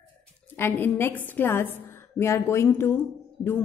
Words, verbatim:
And in next class, we are going to do